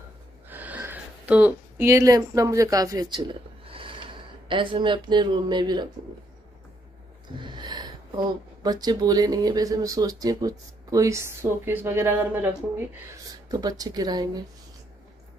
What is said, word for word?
तो ये लैंप ना मुझे काफी अच्छे लगे, ऐसे मैं अपने रूम में भी रखूंगी। और बच्चे बोले नहीं है, वैसे मैं सोचती हूँ कुछ कोई शोकेस वगैरह अगर मैं रखूंगी तो बच्चे गिराएंगे।